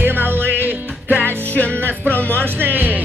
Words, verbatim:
Малий, та ще не спроможний.